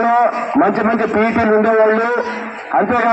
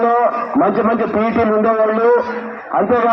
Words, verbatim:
మంచి మంచి పీటీలు ఉండేవాళ్ళు. అంతేకాదు